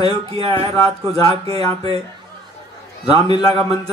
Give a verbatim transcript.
सहयोग किया है, रात को जाग के यहाँ पे रामलीला का मंच